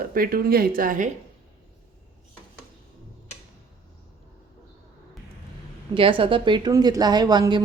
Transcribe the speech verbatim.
पेटवून घ्यायचं आहे. गॅस आता पेटवून घेतला आहे. वांगे